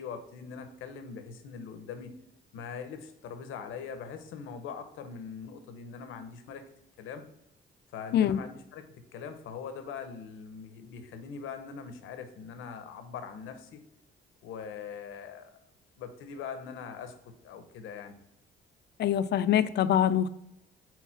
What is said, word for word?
وابتدي ان انا اتكلم بحيث ان اللي قدامي ما يقلبش الترابيزه عليا. بحس الموضوع اكتر من النقطه دي ان انا ما عنديش ملكه الكلام. فان انا ما إمم. عنديش ملكه الكلام فهو ده بقى اللي بيخليني بقى ان انا مش عارف ان انا اعبر عن نفسي، وببتدي بقى ان انا اسكت او كده يعني. أيوه فاهماك طبعًا،